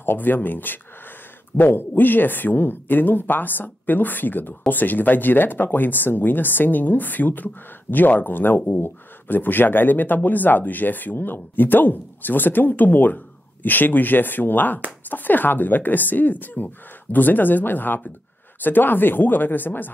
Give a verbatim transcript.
obviamente. Bom, o I G F um, ele não passa pelo fígado, ou seja, ele vai direto para a corrente sanguínea sem nenhum filtro de órgãos, né? O, por exemplo, o G H ele é metabolizado, o I G F um não. Então, se você tem um tumor e chega o I G F um lá, você está ferrado, ele vai crescer tipo, duzentas vezes mais rápido. Se você tem uma verruga, vai crescer mais rápido.